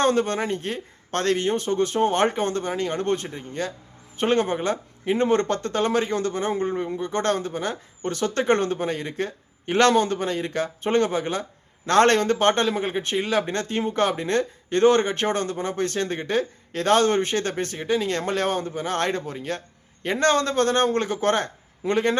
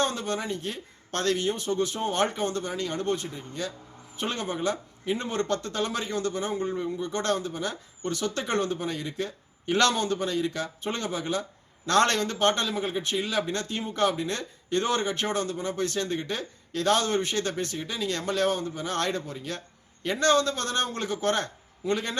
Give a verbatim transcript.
வந்து பார்த்தீங்கன்னா இன்னைக்கு பதவியும் சொகுசும் வாழ்க்கை வந்து பார்த்தீங்கன்னா நீங்கள் அனுபவிச்சுட்டு இருக்கீங்க. சொல்லுங்கள் பார்க்கலாம். இன்னும் ஒரு பத்து தலைமுறைக்கு வந்து பார்த்தீங்கன்னா உங்கள் உங்கள் கூட வந்து பார்த்தீங்கன்னா ஒரு சொத்துக்கள் வந்து பார்த்தீங்கன்னா இருக்குது, இல்லாமல் வந்து பார்த்தீங்கன்னா இருக்கா? சொல்லுங்கள் பார்க்கலாம். நாளை வந்து பாட்டாளி மக்கள் கட்சி இல்லை அப்படின்னா திமுக அப்படின்னு ஏதோ ஒரு கட்சியோட வந்து பார்த்தீங்கன்னா போய் சேர்ந்துக்கிட்டு ஏதாவது ஒரு விஷயத்தை பேசிக்கிட்டு நீங்கள் எம்எல்ஏவாக வந்து பார்த்தீங்கன்னா ஆயிட போகிறீங்க. என்ன வந்து பார்த்தீங்கன்னா உங்களுக்கு குறை? உங்களுக்கு என்ன